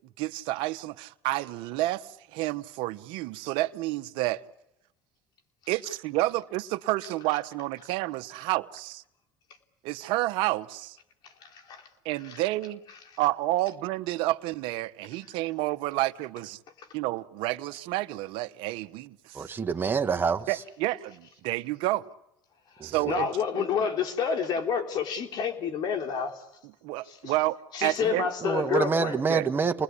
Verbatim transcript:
gets the ice on. I left him for you. So that means that it's the other, it's the person watching on the camera's house. It's her house, and they are all blended up in there. And he came over like it was, you know, regular smuggler. Like, hey, we, Or she the man of the yeah, house. yeah, there you go. So No, it, what, what the stud is at work, so she can't be the man of the house. well, well, She at the said my end, Well, stud what a man, the girlfriend. man, the man.